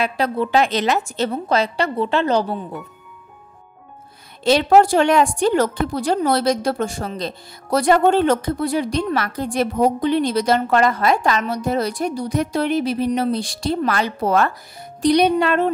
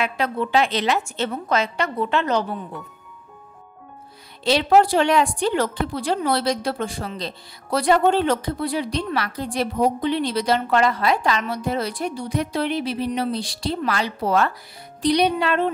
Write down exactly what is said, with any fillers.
একটা গোটা এলাচ এবং কয়েকটা গোটা লবঙ্গ। এরপর চলে আসছি লক্ষ্মী পুজোর নৈবেদ্য প্রসঙ্গে। কোজাগরী লক্ষ্মী পুজোর দিন মাকে যে ভোগগুলি নিবেদন করা হয় তার মধ্যে রয়েছে দুধের তৈরি বিভিন্ন মিষ্টি, মালপোয়া, তিলের নাড়ু,